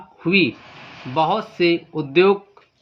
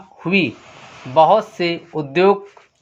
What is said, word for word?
हुई। बहुत से उद्योग